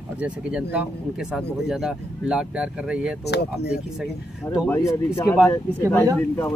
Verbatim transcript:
और जैसे कि जनता उनके साथ बहुत ज्यादा लाड प्यार कर रही है, तो आप देख ही सके। तो इसके बाद इसके बाद